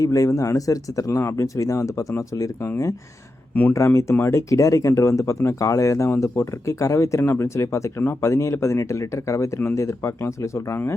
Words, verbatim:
விலை வந்து அனுசரித்து தரலாம் அப்படின்னு சொல்லி தான் வந்து பார்த்தோம்னா சொல்லியிருக்காங்க. மூன்றாம் ஈத்து மாடு கிடாரி கன்று வந்து பார்த்தோம்னா காலையில் தான் வந்து போட்டிருக்கு. கறவை திறன் அப்படின்னு சொல்லி பார்த்துக்கிட்டோம்னா பதினேழு பதினெட்டு லிட்டர் கறவை திறன் வந்து எதிர்பார்க்கலாம்னு சொல்லி சொல்கிறாங்க.